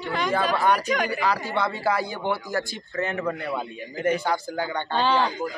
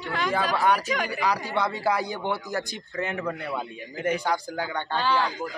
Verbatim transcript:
अब आरती आरती भाभी का ये बहुत ही अच्छी फ्रेंड बनने वाली है मेरे हिसाब से लग रहा है।